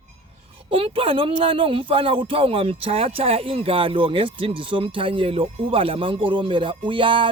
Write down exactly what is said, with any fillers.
Umntwana omncane ongumfana kuthiwa ungamchaya chaya ingalo ngesidindi somthanyelo uba lamankoromera uya